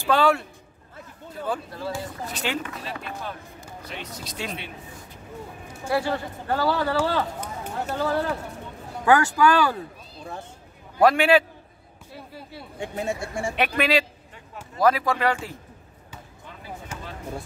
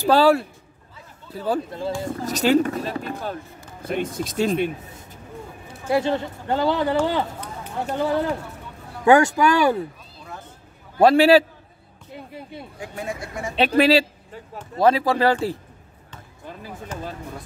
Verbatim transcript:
Foul. sixteen? sixteen. Dalawa, dalawa. Dalawa na lang. First foul. One minute. King, king, king. Eight minute, eight minute. Eight minute. One for penalty. Warning sila, one.